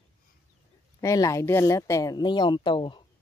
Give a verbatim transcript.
ได้หลายเดือนแล้วแต่ไม่ยอมโต